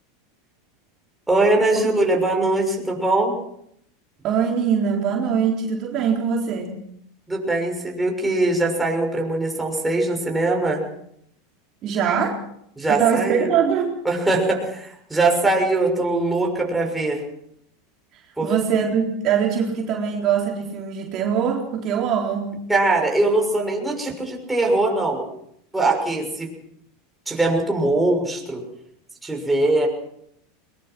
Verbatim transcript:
Oi, Ana Júlia, boa noite, tudo bom? Oi, Nina, boa noite, tudo bem com você? Tudo bem, você viu que já saiu Premonição seis no cinema? Já? Eu Já tava saiu. esperando. Já saiu, eu tô louca pra ver. Por... Você é do, é do tipo que também gosta de filmes de terror? Porque eu amo. Cara, eu não sou nem do tipo de terror, não. Aqui, se tiver muito monstro, se tiver.